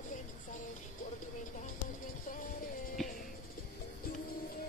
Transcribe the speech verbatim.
Pensaré por ti me da a orientare.